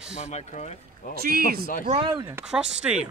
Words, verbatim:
My microwave. Oh. Cheese, nice. Brown, crusty,